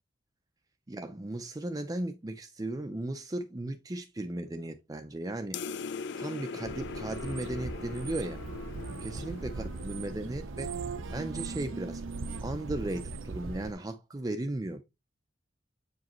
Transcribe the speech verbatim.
Ya Mısır'a neden gitmek istiyorum? Mısır müthiş bir medeniyet bence. Yani tam bir kadim, kadim medeniyet deniliyor ya. Kesinlikle kadim bir medeniyet ve bence şey biraz underrated durum. Yani hakkı verilmiyor.